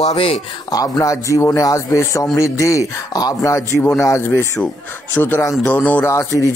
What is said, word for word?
ভাবে আপনার জীবনে আসবে সমৃদ্ধি, আপনার জীবনে আসবে সুখ। সুতরাং ধনু রাশির